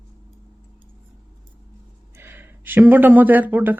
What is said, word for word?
Şimdi burada model, burada